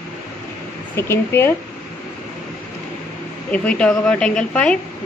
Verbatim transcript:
Second pair, if we talk about angle five,